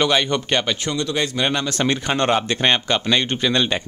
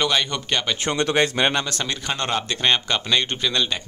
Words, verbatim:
तो I hope कि आप अच्छे होंगे। तो गाइज मेरा नाम है समीर खान और आप देख रहे हैं आपका अपना यूट्यूब चैनल टेक्निकल